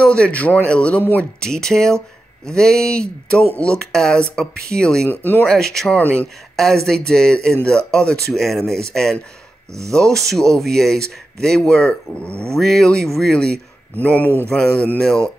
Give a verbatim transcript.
Though they're drawing a little more detail, they don't look as appealing nor as charming as they did in the other two animes. And those two O V As, they were really, really normal, run-of-the-mill